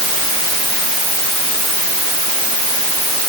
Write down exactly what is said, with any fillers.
(no speech)